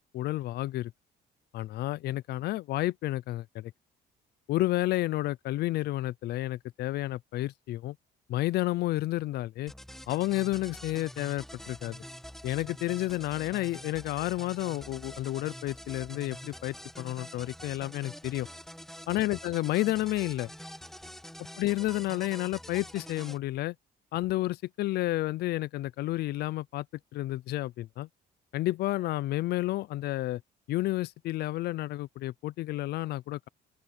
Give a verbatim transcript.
உடல் வாகு இருக்கு. ஆனா, எனக்கான வாய்ப்பு எனக்கு அங்க கிடைக்கல. ஒருவேளை என்னோட கல்வி நிறுவனத்துல எனக்கு தேவையான பயிற்சியும், மைதானமும் இருந்திருந்தாலே, அவங்க எதுவும் எனக்கு செய்ய தேவைப்பட்டிருக்காது. எனக்கு தெரிஞ்சது நானே ஏன்னா எனக்கு ஆறு மாதம் ஒ ஒ அந்த உடற்பயிற்சியிலருந்து எப்படி பயிற்சி பண்ணணுன்ற வரைக்கும் எல்லாமே எனக்கு தெரியும். ஆனா, எனக்கு அங்க மைதானமே இல்ல. அப்படி இருந்ததுனால என்னால பயிற்சி செய்ய முடியல. அந்த ஒரு சிக்கல்ல வந்து எனக்கு அந்த கல்லூரி இல்லாம பார்த்துக்கிட்டு இருந்துச்சு அப்படின்னா, கண்டிப்பா நான் மென்மேலும் அந்த யூனிவர்சிட்டி லெவல்ல நடக்கக்கூடிய போட்டிகள் எல்லாம் நான் கூட